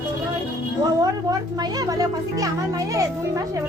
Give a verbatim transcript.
ওর ওর মাইয়ে বলে কাছে কি আমার মাইয়ে দুই মাসে